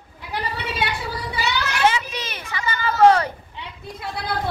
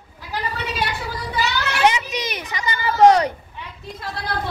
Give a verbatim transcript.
একানব্বই থেকে একশো পর্যন্ত একটি সাতানব্বই একটি সাতানব্বই